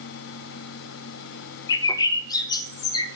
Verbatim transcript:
(no speech)